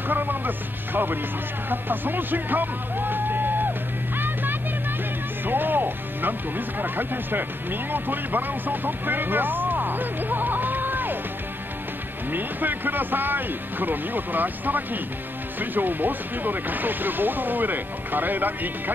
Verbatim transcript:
からなんです。カーブに差し掛かったその瞬間、そうなんと自ら回転して見事にバランスをとっているんです。すごい。見てください、この見事な足さばき。水上を猛スピードで滑走するボードの上で華麗ないっかい